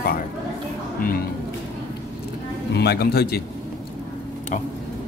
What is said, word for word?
快，嗯，唔係咁推薦，好。